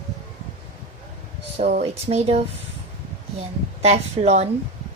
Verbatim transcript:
So, it's made of yan, Teflon.